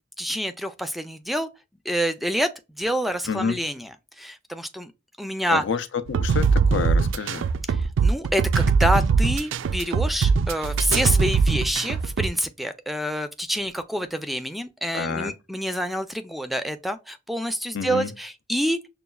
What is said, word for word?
в течение трех последних дел э, лет делала Мгм. расхламление. Потому что, м, у меня Ого, что т что это такое? Расскажи. Ну, это когда ты берешь, э, все свои вещи, в принципе, э, в течение какого-то времени, э, Так. мн мне заняло три года это полностью сделать, Мгм. и